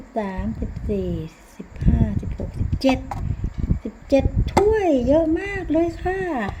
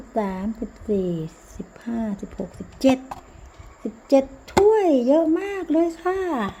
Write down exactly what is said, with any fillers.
สามสิบสี่สิบห้าสิบหกสิบเจ็ดสิบเจ็ดถ้วยเยอะมากเลยค่ะ